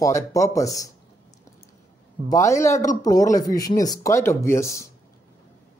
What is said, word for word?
for that purpose. Bilateral pleural effusion is quite obvious.